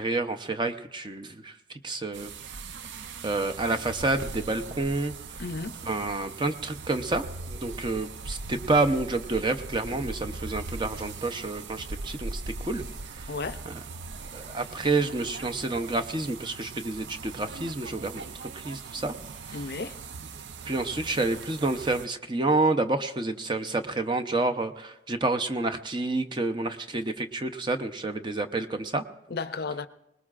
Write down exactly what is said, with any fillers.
intérieur en ferraille que tu fixes euh, euh, à la façade, des balcons, Mhm. un- plein de trucs comme ça. Donc euh, c'était pas mon job de rêve clairement, mais ça me faisait un peu d'argent de poche euh, quand j'étais petit, donc c'était cool. Ouais. Après, je me suis lancé dans le graphisme parce que je fais des études de graphisme, j'ai ouvert mon entreprise, tout ça. Ouais. Puis ensuite, je suis allé plus dans le service client. D'abord, je faisais du service après-vente, genre, euh, j'ai pas reçu mon article, mon article est défectueux, tout ça. Donc, j'avais des appels comme ça. D'accord, d'accord.